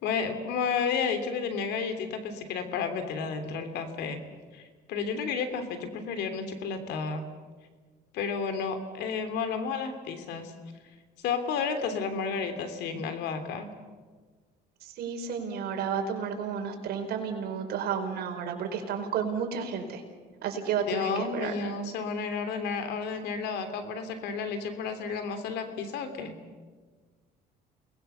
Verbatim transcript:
Me, me había dicho que tenía galletita, pensé que era para meter adentro el café. Pero yo no quería café, yo prefería una chocolatada. Pero bueno, eh, volvamos a las pizzas. ¿Se va a poder entonces las margaritas sin albahaca? Sí, señora, va a tomar como unos treinta minutos a una hora porque estamos con mucha gente, así que va a tener que Dios esperar. mío, ¿se van a ir a ordenar, a ordeñar la vaca para sacar la leche para hacer la masa de la pizza o qué?